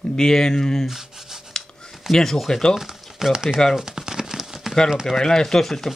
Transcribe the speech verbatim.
bien bien sujeto, pero fijaros, fijaros lo que baila esto es